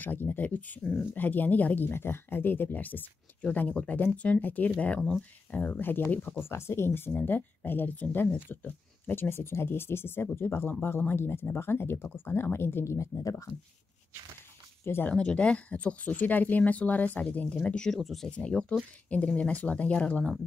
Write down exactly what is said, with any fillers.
aşağı qiymətə üç hədiyyəni yarı qiymətə əldə edə bilərsiniz. Jordaniya Gold bədən üçün ətir və onun hədiyyəli upakovkası eynisindən də bəylər üçün də mövcuddur. Və kiməsə üçün hədiyyə istəyirsinizsə bu cür bağlama qiymətinə baxın, hədiyyə upakovkanı, amma endirim qiymətinə də baxın. Gözəl, ona görə də çox xüsusi tarifli məhsulları sadəcə endirimə düşür, ucuz seçmək yoxdur. Endirimli məhsullardan yararlanan